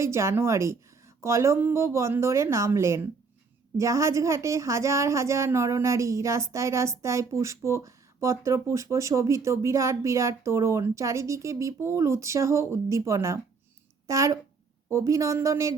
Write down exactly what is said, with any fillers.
জানুয়ারি কলম্বো বন্দরে নামলেন। জাহাজঘাটে হাজার হাজার নরনারী, রাস্তায় রাস্তায় পুষ্প পত্র পুষ্প শোভিত বিরাট বিরাট তোরণ, চারিদিকে বিপুল উৎসাহ উদ্দীপনা। তার অভিনন্দনের